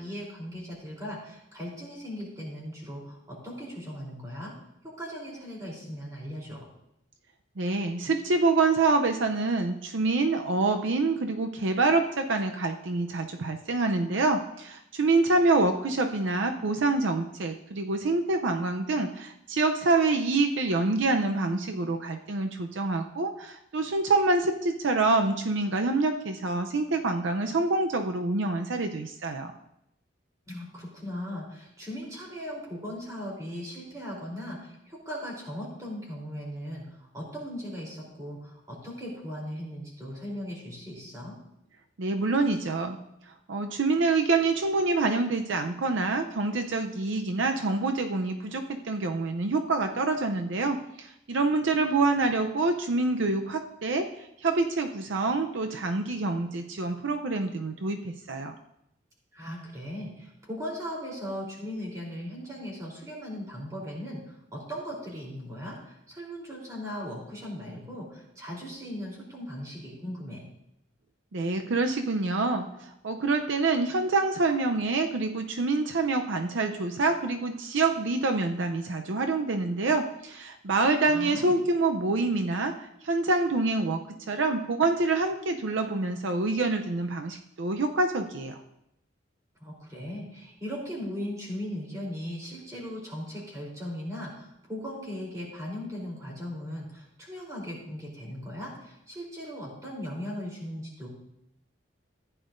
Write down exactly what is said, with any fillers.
이해관계자들과 갈등이 생길 때는 주로 어떻게 조정하는 거야? 효과적인 사례가 있으면 알려줘. 네, 습지보건 사업에서는 주민, 어업인, 그리고 개발업자 간의 갈등이 자주 발생하는데요. 주민 참여 워크숍이나 보상 정책, 그리고 생태 관광 등 지역 사회 이익을 연계하는 방식으로 갈등을 조정하고, 또 순천만 습지처럼 주민과 협력해서 생태 관광을 성공적으로 운영한 사례도 있어요. 아, 그렇구나. 주민 참여형 보건 사업이 실패하거나 효과가 적었던 경우에는 어떤 문제가 있었고 어떻게 보완을 했는지도 설명해 줄 수 있어? 네, 물론이죠. 어, 주민의 의견이 충분히 반영되지 않거나 경제적 이익이나 정보 제공이 부족했던 경우에는 효과가 떨어졌는데요. 이런 문제를 보완하려고 주민교육 확대, 협의체 구성, 또 장기 경제 지원 프로그램 등을 도입했어요. 아, 그래. 보건 사업에서 주민 의견을 현장에서 수렴하는 방법에는 어떤 것들이 있는 거야? 설문조사나 워크숍 말고 자주 쓰이는 소통 방식이 궁금해. 네, 그러시군요. 어, 그럴 때는 현장 설명회, 그리고 주민 참여 관찰 조사, 그리고 지역 리더 면담이 자주 활용되는데요. 마을 단위의 아, 소규모 모임이나 현장 동행 워크처럼 보건지를 함께 둘러보면서 의견을 듣는 방식도 효과적이에요. 어, 그래. 이렇게 모인 주민 의견이 실제로 정책 결정이나 보건 계획에 반영되는 과정은 투명하게 공개되는 거야? 실제로 어떤 영향을 주는지도.